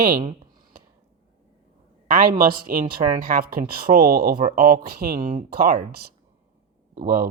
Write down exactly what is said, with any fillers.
king, I must in turn have control over all king cards. Well,